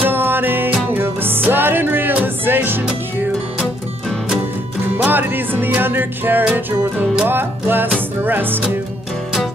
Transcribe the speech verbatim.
dawning of a sudden realization cue. The commodities in the undercarriage are worth a lot less than a rescue.